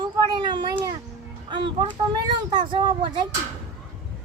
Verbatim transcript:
Não pode não, amanhã. Am por to melon ta se va boja ki.